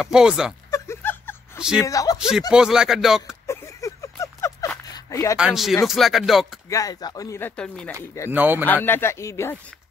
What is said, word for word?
A poser. She she poses like a duck. And she looks like a duck. Guys, I only let me not eat that. No, I'm not, I'm not an idiot.